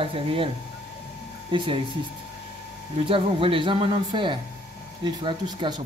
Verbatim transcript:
C'est réel. Et ça existe. Le diable va envoyer les gens maintenant faire. Il fera tout ce qu'il a son